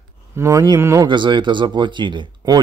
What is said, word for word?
Но они много за это заплатили.